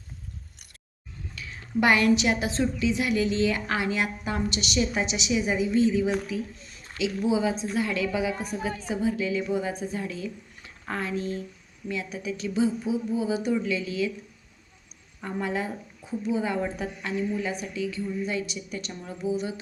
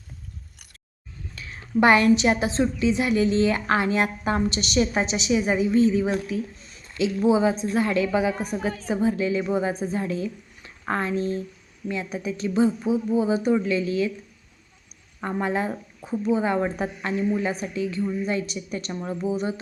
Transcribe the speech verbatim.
बायांची आता सुट्टी झालेली आहे आणि आत्ता आमच्या शेताच्या शेजारी विहिरीवरती एक बोराचं झाड आहे. बघा कसं गच्च भरलेले बोराचं झाड आहे आणि मी आता त्यातली भरपूर बोरं तोडलेली आहेत. आम्हाला खूप बोरं आवडतात आणि मुलासाठी घेऊन जायचे त्याच्यामुळं बोरं